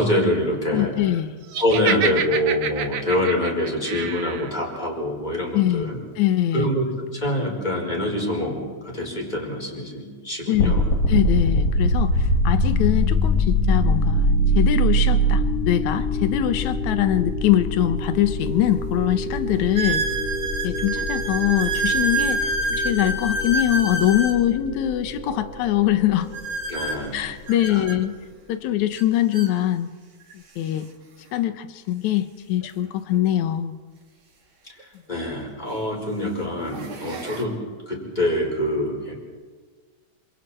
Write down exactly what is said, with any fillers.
소재를 이렇게 네. 꺼내야 되고 대화를 하기 위해서 질문하고 답하고 뭐 이런 것들 네. 그런 네. 것 자체가 약간 에너지 소모가 될 수 있다는 네. 말씀이시군요. 네네. 그래서 아직은 쪼끔 진짜 뭔가 '제대로 쉬었다. 뇌가 제대로 쉬었다.'라는 느낌을 좀 받을 수 있는 고런 시간들을 네 좀 찾아서 주시는 게 좀 제일 나을 것 같긴 해요. 아 너무 힘드실 것 같아요. 그래서 네. 그래서 좀 이제 중간중간 이렇게 시간을 가지시는 게 제일 좋을 것 같네요. 네. 어 좀 약간 어 저도 그때 그 예